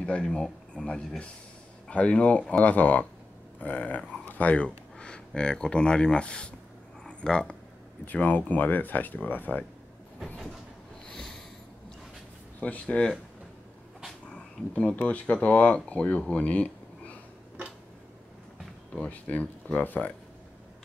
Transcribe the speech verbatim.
左も同じです。針の長さは、えー、左右、えー、異なりますが、一番奥まで刺してください。そして糸の通し方はこういうふうに通してください。